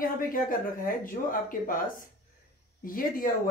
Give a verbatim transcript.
यहाँ पे क्या कर रखा है, जो आपके पास ये दिया हुआ